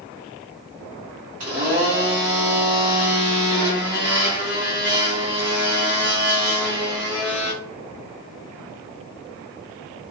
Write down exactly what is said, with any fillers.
(no speech)